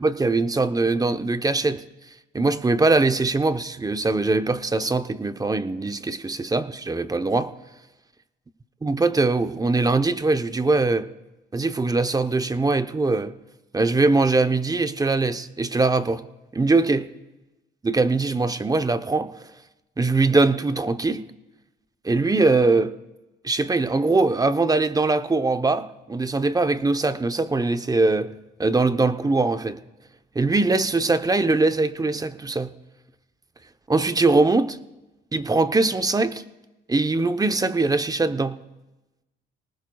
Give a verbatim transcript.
pote, il y avait une sorte de, dans- de cachette. Et moi, je pouvais pas la laisser chez moi parce que ça, j'avais peur que ça sente et que mes parents ils me disent qu'est-ce que c'est ça, parce que j'avais pas le droit. Mon pote, euh, on est lundi, tu vois, je lui dis, ouais, euh, vas-y, il faut que je la sorte de chez moi et tout. euh, bah, je vais manger à midi et je te la laisse et je te la rapporte. Il me dit, ok. Donc à midi, je mange chez moi, je la prends, je lui donne tout tranquille. Et lui, euh, je sais pas, il, en gros, avant d'aller dans la cour en bas, on descendait pas avec nos sacs. Nos sacs, on les laissait euh, euh, dans le, dans le couloir, en fait. Et lui, il laisse ce sac-là, il le laisse avec tous les sacs, tout ça. Ensuite, il remonte, il prend que son sac et il oublie le sac où il y a la chicha dedans.